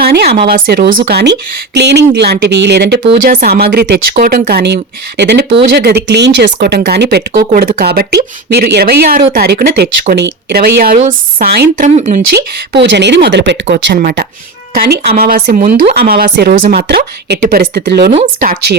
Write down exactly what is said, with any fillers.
కానీ అమావాస్య రోజు కానీ క్లీనింగ్ లాంటివి లేదంటే పూజా సామాగ్రి తెచ్చుకోవటం కానీ లేదంటే పూజ గది క్లీన్ చేసుకోవటం కానీ పెట్టుకోకూడదు. కాబట్టి మీరు ఇరవై ఆరో తారీఖున తెచ్చుకొని ఇరవై ఆరు సాయంత్రం నుంచి పూజ అనేది మొదలు పెట్టుకోవచ్చు అనమాట. కానీ అమావాస్య ముందు అమావాస్య రోజు మాత్రం ఎట్టి పరిస్థితుల్లోనూ స్టార్ట్ చేయాలి.